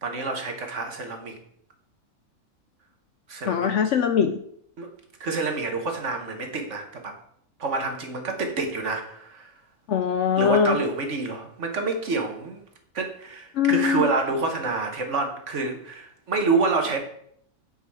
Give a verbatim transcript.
ตอนนี้เราใช้กระทะเซรามิกเซอ๋อรามิกกระทะเซรามิกคือเซรามิกอะดูโฆษณามันเหมือนไม่ติดนะแต่แบบพอมาทำจริงมันก็ติดติดอยู่นะอ๋หรือว่าอเตาหลิวไม่ดีหรอมันก็ไม่เกี่ยวก็อืคือคือเวลาม ดูโฆษณาเทฟลอนคือไม่รู้ว่าเราใช้